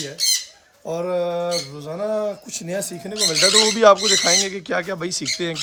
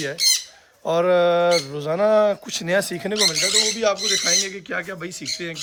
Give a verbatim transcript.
है और रोज़ाना कुछ नया सीखने को मिलता है, तो वो भी आपको दिखाएंगे कि क्या क्या भाई सीखते हैं।